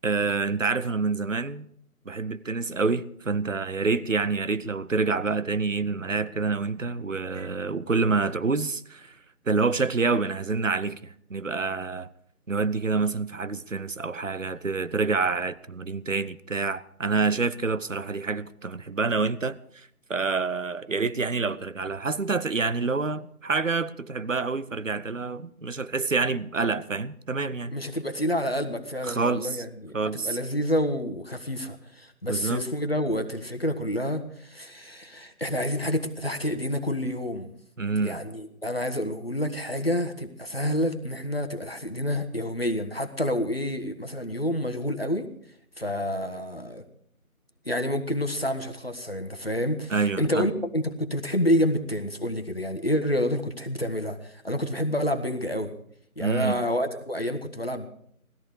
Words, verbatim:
آه، انت عارف انا من زمان بحب التنس قوي، فانت يا ريت يعني يا ريت لو ترجع بقى تاني ايه الملاعب كده انا وانت و... وكل ما تعوز، ده اللي هو بشكل يومي انا هزن عليك يعني نبقى نودي كده مثلا في حجز تنس او حاجة ت- ترجع التمرين تاني بتاع. انا شايف كده بصراحة دي حاجة كنت بنحبها انا وانت، ف يا ريت يعني لو ترجع لها. حاسس انت هت- يعني اللي هو حاجة كنت بتحبها قوي فرجعت لها مش هتحس يعني بقلق، فاهم؟ تمام يعني. مش هتبقى تقيلة على قلبك فعلا والله، خالص يعني هتبقى خالص. لذيذة وخفيفة. بس بالظبط. اسمه ايه دوت الفكرة كلها. احنا عايزين حاجة تبقى تحت ايدينا كل يوم. امم. يعني انا عايز اقول لك حاجة تبقى سهلة ان احنا تبقى تحت ايدينا يوميا، حتى لو ايه مثلا يوم مشغول قوي. ف يعني ممكن نص ساعة مش هتخسر، انت فاهم. ايوه انت قول لي، فاهم. طب انت كنت بتحب ايه جنب التنس؟ قول لي كده، يعني ايه الرياضات اللي كنت بتحب تعملها؟ انا كنت بحب العب بينج قوي. يعني انا امم. وقت وايام كنت بلعب